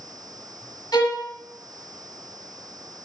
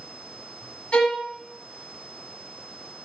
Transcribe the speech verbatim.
(no speech)